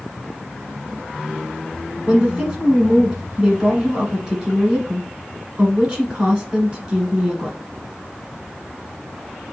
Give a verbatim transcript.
When the things were removed, they brought him a particular liquor, of which he caused them to give me a glass.